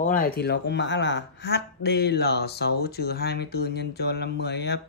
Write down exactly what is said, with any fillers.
Mẫu này thì nó có mã là H D L sáu trừ hai mươi tư nhân cho năm mươi F.